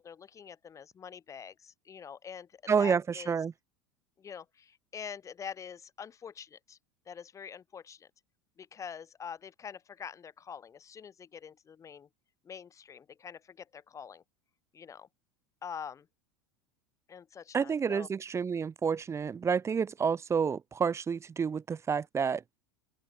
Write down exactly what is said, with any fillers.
they're looking at them as money bags, you know, and Oh, that yeah, for is, sure. you know, and that is unfortunate. That is very unfortunate because uh, they've kind of forgotten their calling as soon as they get into the main mainstream. They kind of forget their calling, you know, um, and such I not. think it So is extremely unfortunate, but I think it's also partially to do with the fact that